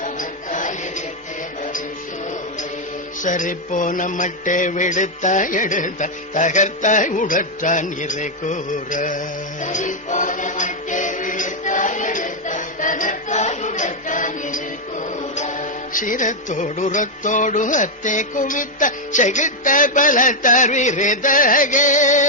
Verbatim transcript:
சரிப்போன மட்டே விடுத்தாய் எடுத்த தகர்த்தாய் உடற்றான் இறை கூற சிரத்தோடு ரத்தோடு அத்தே குவித்த செகுத்த பலத்தார் விருதகே